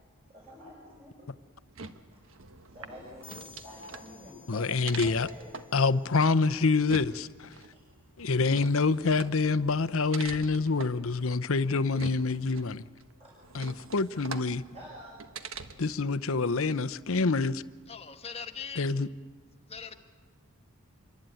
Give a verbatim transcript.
Well, Andy, I, I'll promise you this. It ain't no goddamn bot out here in this world that's gonna trade your money and make you money. Unfortunately, this is what your Atlanta scammers. Hold on, say that again.